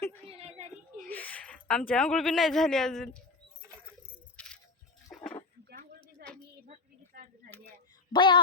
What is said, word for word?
आमची आंघोळ बी नाही झाली अजून. बया